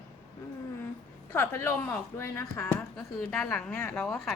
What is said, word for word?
ถอดพัดลมออกด้วยนะคะก็คือด้านหลังเนี่ยเราก็ขัด